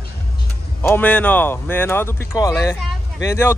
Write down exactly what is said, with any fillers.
Ó o menor, menor do picolé. Vendeu